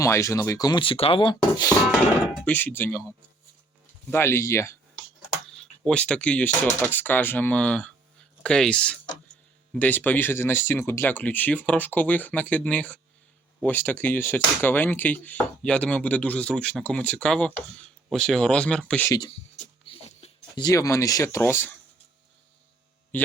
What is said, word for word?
Майже новий. Кому цікаво, пишіть за нього. Далі є ось такий ось, так скажемо, кейс. Десь повішати на стінку для ключів порошкових накидних. Ось такий ось цікавенький. Я думаю, буде дуже зручно. Кому цікаво, ось його розмір, пишіть. Є в мене ще трос.